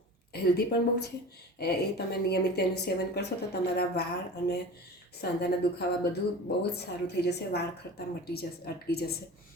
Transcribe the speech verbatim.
Healthy પણ બહુ છે. એ તમે નિયમિત એનું સેવન કરશો તો તમારા વાળ અને સાંધાના દુખાવા બધું બહુ જ સારું થઈ જશે. વાળ ખરતા મટી જશે, અટકી જશે.